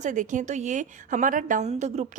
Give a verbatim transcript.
से देखें तो ये हमारा डाउन द ग्रुप